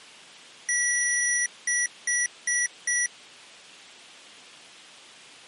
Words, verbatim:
(no speech)